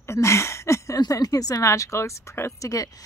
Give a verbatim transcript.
and then, and then use the Magical Express to get